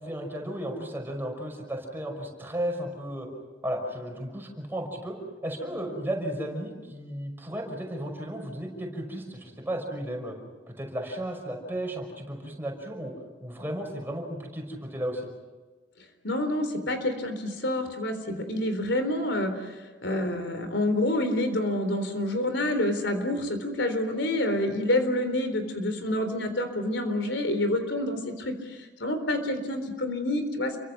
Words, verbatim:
fait un cadeau et en plus ça donne un peu cet aspect un peu stress, un peu, voilà, je du coup, je comprends un petit peu. Est-ce que, heu, il a des amis qui pourraient peut-être éventuellement vous donner quelques pistes? Je sais pas, est-ce qu'il aime, heu, peut-être la chasse, la pêche, un petit peu plus nature ou ou vraiment c'est vraiment compliqué de ce côté-là aussi? Non, non, c'est pas quelqu'un qui sort, tu vois? C'est v il est vraiment, heu heu, en gros, il est dans dans son journal, heu, sa bourse toute la journée, heu, il lève le nez de t de son ordinateur pour venir manger et il retourne dans ses trucs. C'est vraiment pas quelqu'un qui communique, tu vois?